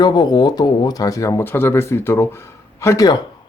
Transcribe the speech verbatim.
보고 또 다시 한번 찾아뵐 수 있도록 할게요.